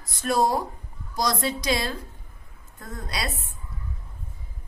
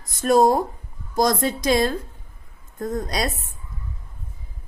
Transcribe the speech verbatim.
slow, positive, this is S,